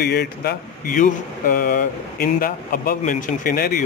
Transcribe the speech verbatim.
create the U V uh, in the above mentioned scenario.